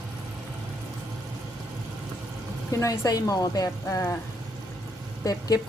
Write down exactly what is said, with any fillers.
พี่น้อยใส่หม้อแบบเอ่อแบบเก็บ